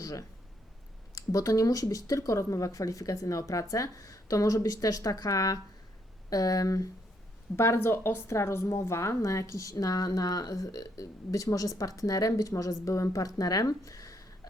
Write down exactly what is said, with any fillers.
Bo to nie musi być tylko rozmowa kwalifikacyjna o pracę, to może być też taka um, bardzo ostra rozmowa na jakiś, na, na, być może z partnerem, być może z byłym partnerem,